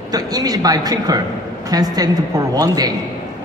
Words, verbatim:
The image by Twinkle can stand for one day.